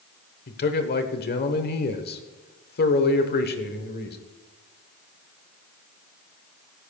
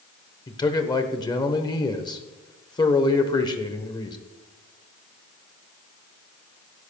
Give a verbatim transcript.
He took it like the gentleman he is, thoroughly appreciating the reason.